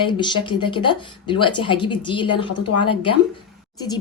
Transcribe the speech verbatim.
بالشكل ده كده. دلوقتي هجيب الدقيق اللي انا حاطته على الجنب، ابتدي